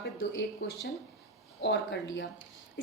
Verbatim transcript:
पे दो एक क्वेश्चन और कर लिया।